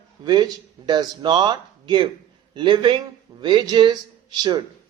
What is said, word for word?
which does not give living wages should.